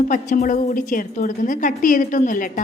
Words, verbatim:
പച്ചമുളക് കൂടി ചേർത്ത് കൊടുക്കുന്നത്. കട്ട് ചെയ്തിട്ടൊന്നുമില്ല കേട്ടോ.